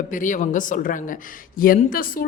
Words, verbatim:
பெரியவங்க சொல்கிறாங்க. எந்த சூழ்